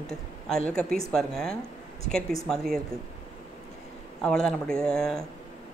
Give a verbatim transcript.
அதில் இருக்க பீஸ் பாருங்கள், சிக்கன் பீஸ் மாதிரியே இருக்குது. அவ்வளோதான் நம்மளுடைய